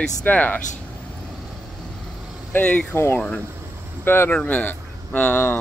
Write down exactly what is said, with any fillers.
Stash, Acorn, Betterment. Um,